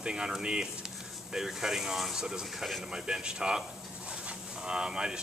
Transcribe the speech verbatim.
thing underneath that you're cutting on so it doesn't cut into my bench top. Um, I just